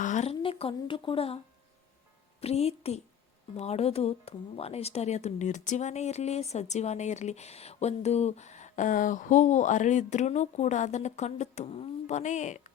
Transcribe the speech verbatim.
ಆರನೇ ಕಂಡ್ರು ಕೂಡ ಪ್ರೀತಿ ಮಾಡೋದು ತುಂಬಾ ಇಷ್ಟ ರೀ. ಅದು ನಿರ್ಜೀವನೇ ಇರಲಿ ಸಜೀವನೇ ಇರಲಿ, ಒಂದು ಹೂವು ಅರಳಿದ್ರೂ ಕೂಡ ಅದನ್ನು ಕಂಡು ತುಂಬಾ